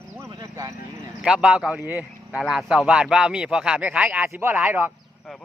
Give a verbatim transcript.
กับบ่าวเกาหลีตลาดเสาบ้านบ่าวมีพ่อค้าแม่ขายอาจสิบ่หลายดอก